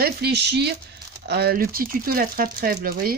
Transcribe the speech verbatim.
réfléchir. Euh, le petit tuto l'attrape-rêve, là, vous voyez.